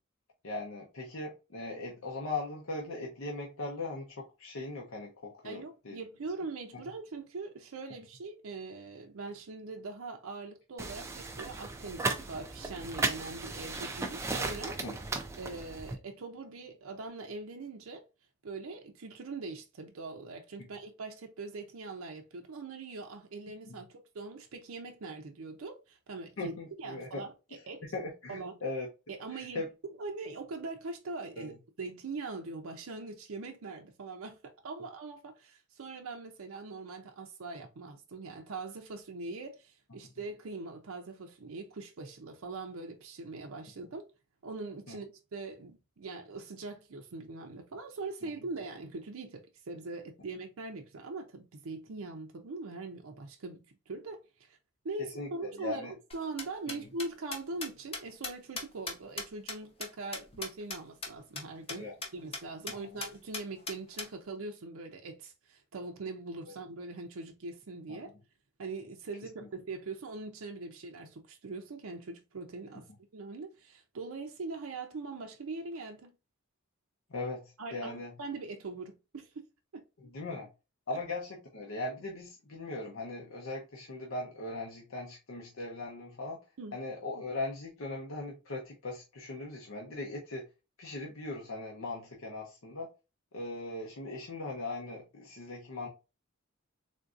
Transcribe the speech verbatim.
Yani peki e, et, o zaman anladığım kadarıyla etli yemeklerle hani çok bir şeyin yok hani Ya kokuyor yok diye. yapıyorum mecburen çünkü şöyle bir şey e, ben şimdi daha ağırlıklı olarak mesela Akdeniz mutfağı pişen ve yenen bir evde büyüdüğüm için e, etobur bir adamla evlenince böyle kültürüm değişti tabii doğal olarak. Çünkü ben ilk başta hep böyle zeytinyağlılar yapıyordum. Onları yiyor. Ah ellerine sağlık çok güzel olmuş. Peki yemek nerede diyordu. Ben böyle zeytinyağı falan, e, et falan. Evet. E, ama yemek Hep hani o kadar kaç defa e, zeytinyağı diyor başlangıç yemek nerede falan ben ama ama falan. Sonra ben mesela normalde asla yapmazdım. Yani taze fasulyeyi işte kıymalı taze fasulyeyi kuşbaşılı falan böyle pişirmeye başladım. Onun içine işte yani sıcak yiyorsun bilmem ne falan. Sonra sevdim de yani kötü değil tabii ki. Sebze ve etli yemekler de güzel ama tabii bir zeytinyağının tadını vermiyor. O başka bir kültür de. Neyse kesinlikle sonuç olarak yani. şu anda mecbur kaldığım için e sonra çocuk oldu. E çocuğun mutlaka protein alması lazım her gün Evet. yemesi lazım. O yüzden bütün yemeklerin içine kakalıyorsun böyle et, tavuk ne bulursan böyle hani çocuk yesin diye. Hani sebze Kesin. köftesi yapıyorsun onun içine bile bir şeyler sokuşturuyorsun ki hani çocuk proteini alsın bilmem ne. Dolayısıyla hayatım bambaşka bir yere geldi. Evet Ar- Artık yani ben de bir etoburum. değil mi? Ama gerçekten öyle. Yani bir de biz bilmiyorum hani özellikle şimdi ben öğrencilikten çıktım işte evlendim falan. Hı. Hani o öğrencilik döneminde hani pratik basit düşündüğümüz için ben direkt eti pişirip yiyoruz hani mantıken aslında. Ee, şimdi eşim de hani aynı sizdeki